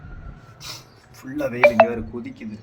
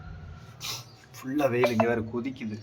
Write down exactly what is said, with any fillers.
ஃபுல்லாக வெயில் இங்கே வேறு கொதிக்குது.